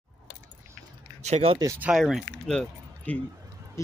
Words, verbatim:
Check out this tyrant. Look, he